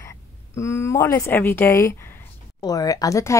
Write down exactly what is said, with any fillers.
more or less every day. Or other types